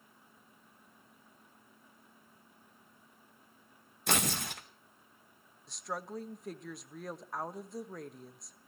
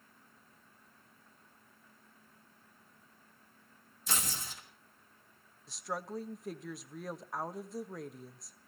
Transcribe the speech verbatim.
The struggling figures reeled out of the radiance,